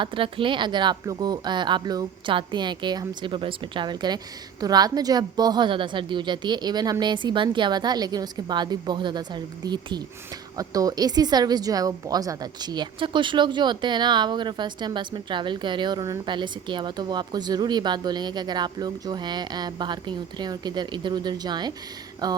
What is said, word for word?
साथ रख लें। अगर आप लोगों आप लोग चाहते हैं कि हम स्लीपर बस में ट्रैवल करें तो रात में जो है बहुत ज़्यादा सर्दी हो जाती है। इवन हमने एसी बंद किया हुआ था लेकिन उसके बाद भी बहुत ज़्यादा सर्दी थी, और तो एसी सर्विस जो है वो बहुत ज़्यादा अच्छी है। अच्छा, कुछ लोग जो होते हैं ना, आप अगर फर्स्ट टाइम बस में ट्रैवल कर रहे हो और उन्होंने पहले से किया हुआ तो वो आपको ज़रूर ये बात बोलेंगे कि अगर आप लोग जो है बाहर कहीं उतरें और किधर इधर उधर जाएँ